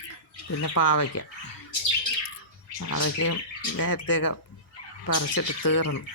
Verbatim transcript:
പിന്നെ പാവയ്ക്ക പാവയ്ക്കയും നേരത്തെ പറിച്ചിട്ട് തീർന്നു.